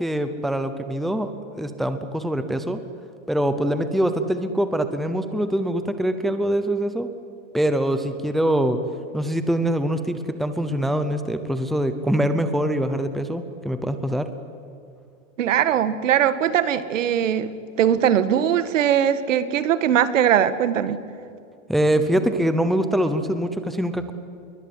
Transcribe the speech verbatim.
que para lo que mido está un poco sobrepeso, pero pues le he metido bastante al gym como para tener músculo, entonces me gusta creer que algo de eso es eso. Pero si quiero, no sé si tú tienes algunos tips que te han funcionado en este proceso de comer mejor y bajar de peso, que me puedas pasar. Claro, claro. Cuéntame, eh, ¿te gustan los dulces? ¿Qué, qué es lo que más te agrada? Cuéntame. Eh, fíjate que no me gustan los dulces mucho, casi nunca